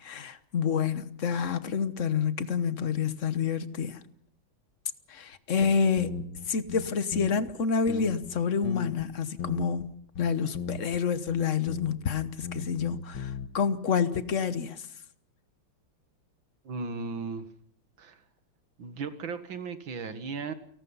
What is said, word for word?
Bueno, te voy a preguntar una que también podría estar divertida. Eh, si te ofrecieran una habilidad sobrehumana, así como la de los superhéroes o la de los mutantes, qué sé yo, ¿con cuál te quedarías? Mm, yo creo que me quedaría.